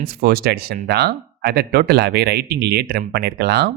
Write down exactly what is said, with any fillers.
First edition தான். அதை டோட்டலாகவே ரைட்டிங்லேயே ட்ரிம் பண்ணியிருக்கலாம்.